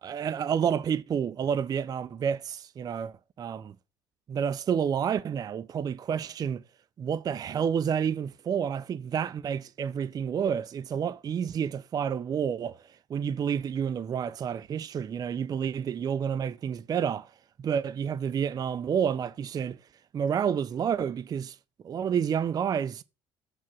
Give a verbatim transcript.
and a lot of people, a lot of Vietnam vets, you know, um, that are still alive now will probably question, what the hell was that even for? And I think that makes everything worse. It's a lot easier to fight a war when you believe that you're on the right side of history. You know, you believe that you're going to make things better. But you have the Vietnam War, and like you said, morale was low because a lot of these young guys,